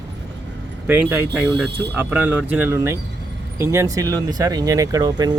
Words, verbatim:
Paint అయితే అయి ఉండొచ్చు. అప్రాన్లు ఒరిజినల్ ఉన్నాయి. ఇంజన్ సీల్ ఉంది సార్. ఇంజన్ ఎక్కడ ఓపెన్